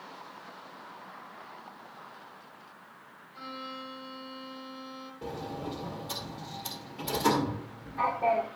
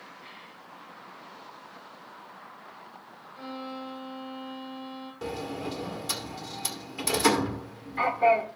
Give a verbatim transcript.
At the